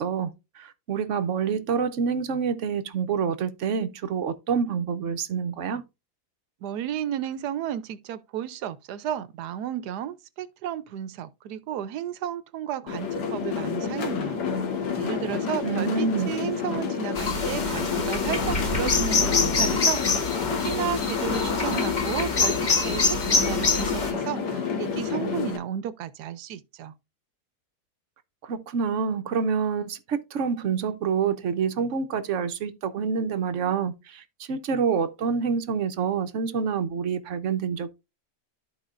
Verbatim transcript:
있어. 우리가 멀리 떨어진 행성에 대해 정보를 얻을 때 주로 어떤 방법을 쓰는 거야? 멀리 있는 행성은 직접 볼 수 없어서 망원경, 스펙트럼 분석, 그리고 행성 통과 관측법을 많이 사용해요. 예를 들어서 별빛이 행성을 지나갈 때 가속과 살짝 줄어드는 걸 관찰해서 키나 궤도를 추정하고 별빛의 색 변화를 분석해서 대기 성분이나 온도까지 알 수 있죠. 그렇구나. 그러면 스펙트럼 분석으로 대기 성분까지 알 수 있다고 했는데 말이야. 실제로 어떤 행성에서 산소나 물이 발견된 적